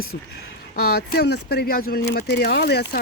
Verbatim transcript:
Це у нас перев'язувальні матеріали, а